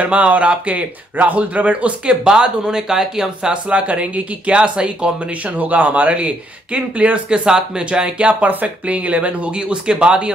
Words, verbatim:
शर्मा और आपके राहुल द्रविड़, उसके बाद उन्होंने कहा कि हम फैसला करेंगे कि क्या सही कॉम्बिनेशन होगा हमारे लिए, किन प्लेयर्स के साथ में जाएं, क्या परफेक्ट प्लेइंग इलेवन होगी, उसके बाद ही